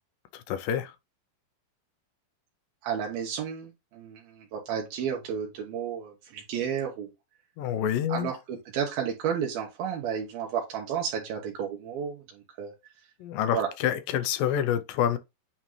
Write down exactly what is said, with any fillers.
Tout à fait. À la maison, on on va pas dire de de mots, heu, vulgaires ou Oui. alors que peut-être à l'école, les enfants, bah, ils vont avoir tendance à dire des gros mots donc heu, Alors voilà. que quel serait le toi-m